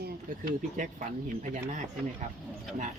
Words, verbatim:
ก็คือพี่แจ็คฝันเห็นพญานาคใช่ไหมครับนะ